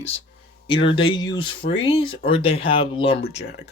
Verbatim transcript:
Either they use freeze or they have lumberjack.